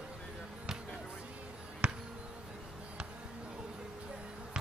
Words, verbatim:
(no speech)